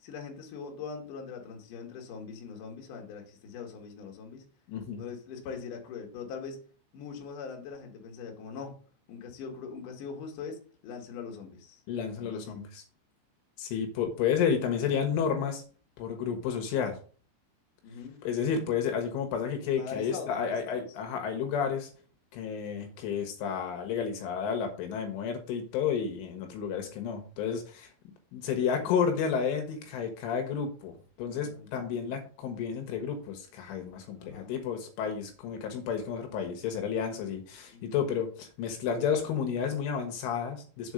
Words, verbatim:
si la gente estuvo durante la transición entre zombies y no zombies, o entre la existencia de los zombies y no los zombies, uh-huh. no les, les pareciera cruel, pero tal vez mucho más adelante la gente pensaría como no, un castigo, un castigo justo es láncelo a los zombies. Láncelo a los zombies. Sí, pu- puede ser, y también serían normas por grupo social. Uh-huh. Es decir, puede ser, así como pasa que, que, que hay, está, hay, hay, hay, ajá, hay lugares que, que está legalizada la pena de muerte y todo, y en otros lugares que no. Entonces, sería acorde a la ética de cada grupo. Entonces, también la convivencia entre grupos cada vez más compleja. Tipo, país, comunicarse un país con otro país y hacer alianzas y, y todo, pero mezclar ya dos comunidades muy avanzadas, después